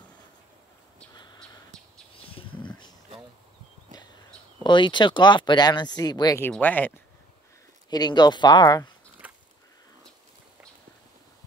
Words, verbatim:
Well, he took off, but I don't see where he went. He didn't go far.